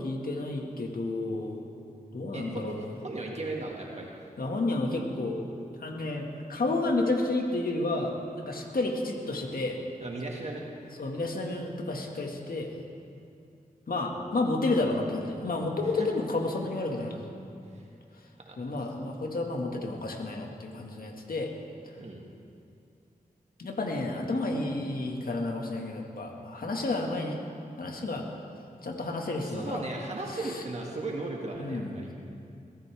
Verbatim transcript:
聞いてないけど、どうなえ、んだろうな。本本人はイケメンなんだ、やっぱり。いや本人は結構、あのね、顔がめちゃくちゃいいというよりは、なんかしっかりきちっとしてて、あ、身だしなみ。そう、身だしなみとかしっかりしてて、まあ、まあ、モテるだろうなって感じ。まあ、もともとでも顔もそんなに悪くないと思う。まあ、まあ、こいつはまあモテてもおかしくないなっていう感じのやつで、うん、やっぱね、頭いいからなのかもしれないけど、やっぱ話がうまいね。話がちゃんと話せる人だから。そうね、話せるっていうのはすごい能力だね、やっぱり。